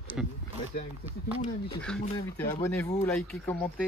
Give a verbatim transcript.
Bah, c'est tout le monde est invité, tout le monde est invité. Abonnez-vous, likez, commentez.